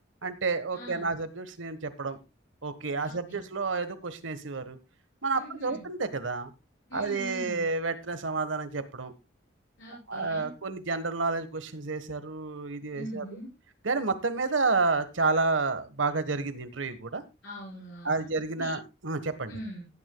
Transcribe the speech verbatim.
అంటే ఓకే. నా హ్మ్. సబ్జెక్ట్స్ నేను చెప్పడం. ఓకే. ఆ ఓకే. సబ్జెక్ట్స్‌లో ఏదో క్వెషన్ ఏసేవారు. మనం అప్పుడు హుహు. చదువుతున్నదే కదా! హ్మ్. అది హ్మ్. వెంటనే సమాధానం చెప్పడం. ఓకే. ఆహ్, కొన్ని జనరల్ నాలెడ్జ్ క్వెషన్స్ ఏసారు. ఇది వేసారు. హుహు. కానీ మొత్తం మీద చాలా బాగా జరిగింది ఇంటర్వ్యూ గూడా. అవును. అది అవును. జరిగిన ఈ ఆ! చెప్పండి. హ్మ్.